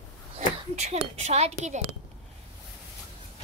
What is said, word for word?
I'm just going to try to get in.